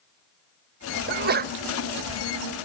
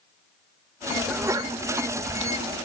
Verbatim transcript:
(no speech)